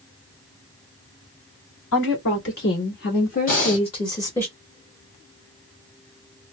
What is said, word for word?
Under it brought the king, having first raised his suspicions